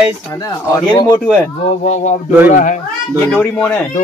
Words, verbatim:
है ना, और ये भी मोटू है, वो वो वो डोरा है, ये डोरीमोन है।